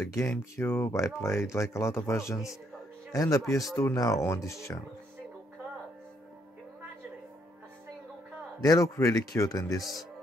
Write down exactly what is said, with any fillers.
the GameCube, I played like a lot of versions, and the P S two now on this channel. They look really cute in this